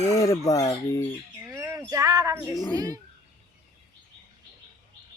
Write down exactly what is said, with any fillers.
এর বাবি যা আরাম দিছি